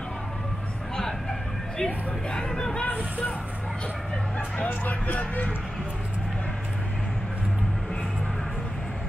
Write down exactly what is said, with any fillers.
I was like that, dude.